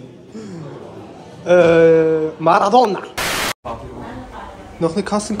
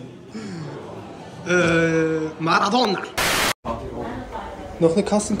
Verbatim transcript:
Äh, Maradona. Noch eine Kassen